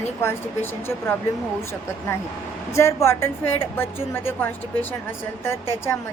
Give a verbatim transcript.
आणि कॉन्स्टिपेशनचे प्रॉब्लेम होऊ शकत नाही. जर बॉटल फेड बच्चूंमध्ये कॉन्स्टिपेशन असेल तर त्याच्यामध्ये